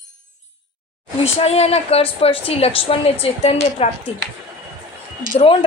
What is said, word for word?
વિશાળિયાના કર સ્પર્શથી લક્ષ્મણને ચૈતન્ય પ્રાપ્તિ. દ્રોણ